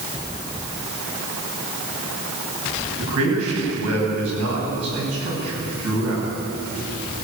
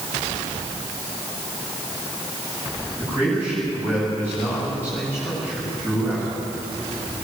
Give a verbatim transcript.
The crater sheet web is not the same structure throughout.